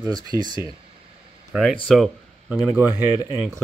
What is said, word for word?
this P C. All right, so I'm gonna go ahead and click